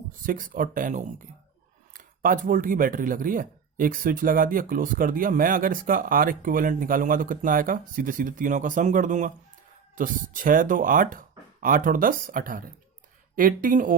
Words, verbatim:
Six और ten ohm की, पाँच वोल्ट की बैटरी लग रही है, एक स्विच लगा दिया, क्लोज कर दिया। मैं अगर इसका आर इक्विवेलेंट निकालूंगा तो कितना आएगा, सीधे सीधे तीनों का सम कर दूंगा, तो छः दो आठ, आठ और दस अठारह, एटीन